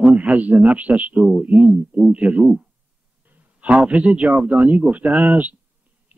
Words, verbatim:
اون حظ نفس است و این قوت روح. حافظ جاودانی گفته است